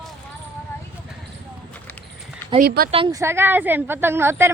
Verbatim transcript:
હવે પતંગ સગા છે ને પતંગ નો અત્યારે